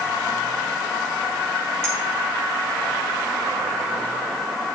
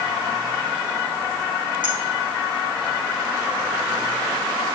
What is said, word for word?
(no speech)